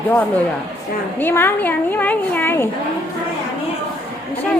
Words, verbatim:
ยอดเลยอ่ะนี่มั้งเนี่ยนี่ไหมนี่ไงไม่ใช่อันนี้ไม่ใช่